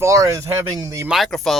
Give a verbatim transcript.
far as having the microphone